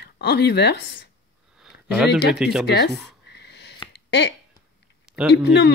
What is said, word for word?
En reverse. Arrête de jouer tes cartes dessous. Et ah, Hypnomante.